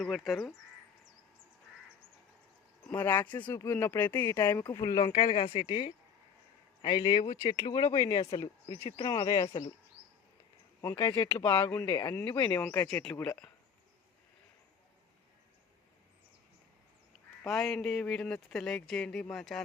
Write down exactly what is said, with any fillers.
పెడతారు. మా రాక్షసి చూపి ఉన్నప్పుడైతే ఈ టైంకి ఫుల్ వంకాయలు కాసేటి, అవి లేవు. చెట్లు కూడా పోయినాయి. అసలు విచిత్రం అదే. అసలు వంకాయ చెట్లు బాగుండే, అన్నీ పోయినాయి వంకాయ చెట్లు కూడా. బాయ్ అండి. వీడియో నచ్చితే లైక్ చేయండి. మా ఛానల్